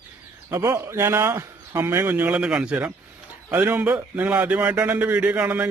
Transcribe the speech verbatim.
അപ്പോൾ ഞാൻ ആ അമ്മയും കുഞ്ഞുങ്ങളെന്ന് കാണിച്ചു തരാം. അതിനു മുമ്പ് നിങ്ങൾ ആദ്യമായിട്ടാണ് എൻ്റെ വീഡിയോ കാണുന്നത്